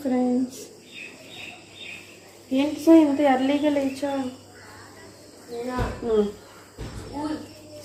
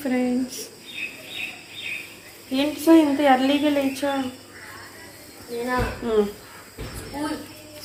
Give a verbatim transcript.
Friends, ఏంటి so ఇంత ఎర్లీగా లేచా?